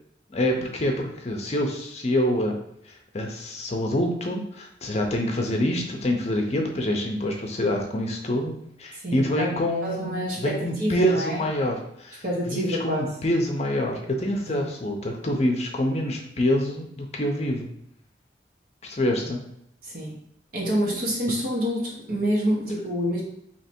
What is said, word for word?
É porque, porque se eu, se eu uh, uh, sou adulto, já tenho que fazer isto, tenho que fazer aquilo, depois és imposto a sociedade com isso tudo e Sim, vem dá com, quase uma vem com um expectativa, não peso é? maior. Vives Expectativa com um quase. peso maior. Eu tenho a certeza absoluta que tu vives com menos peso do que eu vivo. Percebeste? Sim. Então, mas tu sentes-te um adulto mesmo, tipo, mesmo